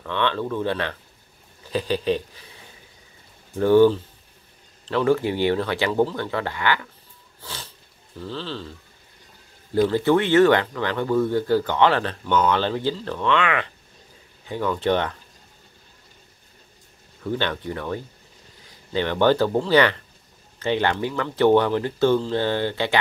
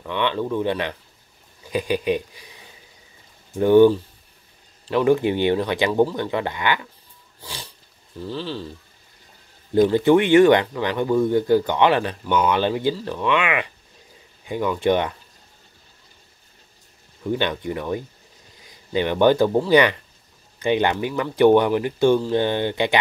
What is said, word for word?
Đó, lú đuôi lên nè. Lương nấu nước nhiều nhiều nữa hồi chăn bún ăn cho đã. uhm. Lương nó chuối dưới các bạn, các bạn phải bươi cơ cỏ lên nè, mò lên mới dính. Đó, thấy ngon chưa? Thứ nào chịu nổi. Này mà bới tô bún nha, cái làm miếng mắm chua hay nước tương uh, cay cay